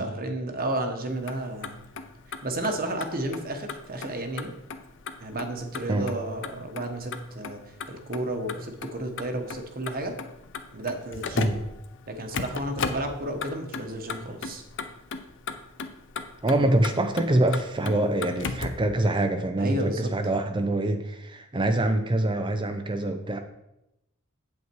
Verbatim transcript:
شهرين اه انا الجيم ده، بس انا صراحه لعبت جيم في اخر في اخر ايام يعني, يعني بعد ما سبت الرياضه، بعد ما سبت الكوره وسبت كره الطايره وسبت كل حاجه بدات انزل الجيم. لكن الصراحه وانا كنت بلعب كوره وكده ما كنتش بنزل الجيم خالص. اه ما انت مش هتعرف تركز بقى في حاجه وا- يعني في حاجة كذا حاجه، فاهم؟ لازم ايوه تركز في بالظبط. حاجه واحده اللي هو ايه، انا عايز اعمل كذا وعايز اعمل كذا وبتاع.